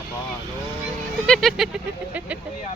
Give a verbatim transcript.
Follow.